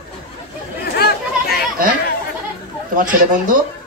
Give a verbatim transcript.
হ্যাঁ তোমার ছেলে বন্ধু